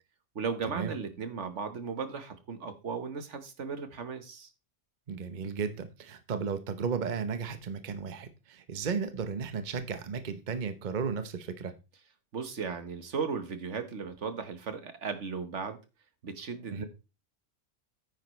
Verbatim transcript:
ولو جمعنا تمام. الاتنين مع بعض المبادرة هتكون أقوى والناس هتستمر بحماس. جميل جدًا. طب لو التجربة بقى نجحت في مكان واحد، إزاي نقدر إن إحنا نشجع أماكن تانية يكرروا نفس الفكرة؟ بُص، يعني الصور والفيديوهات اللي بتوضح الفرق قبل وبعد بتشد الناس. اهم.